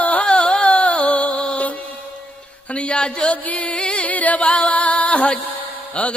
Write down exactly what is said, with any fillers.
जोगी रे बाबा